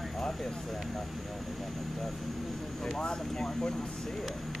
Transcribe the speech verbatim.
Obviously, I'm not the only one that does it. A lot of more. You couldn't see it.